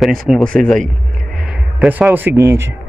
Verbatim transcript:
experiência com vocês aí. Pessoal, é o seguinte,